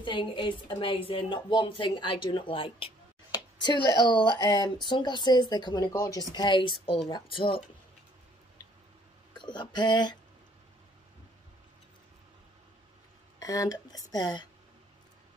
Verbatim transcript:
Everything is amazing. Not one thing I do not like. Two little um, sunglasses. They come in a gorgeous case, all wrapped up. Got that pair. And this pair.